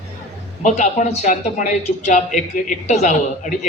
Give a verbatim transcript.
मग आपण शांतपणे चुपचाप एक एकटं जावं आणि